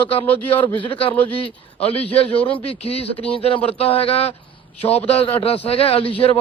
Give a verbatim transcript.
ਕਰ ਲਓ ਜੀ ਔਰ ਵਿਜ਼ਿਟ ਕਰ ਲਓ ਜੀ ਅਲੀ ਸ਼ੇਰ ਸ਼ੋਰੂਮ ਭੀਖੀ। ਸਕਰੀਨ ਤੇ ਨੰਬਰ ਦਿੱਤਾ ਹੈਗਾ, ਸ਼ਾਪ ਦਾ ਐਡਰੈਸ ਹੈਗਾ ਅਲੀ ਸ਼ੇਰ